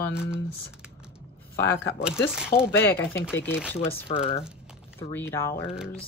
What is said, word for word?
ones, five cup. Well, this whole bag I think they gave to us for three dollars.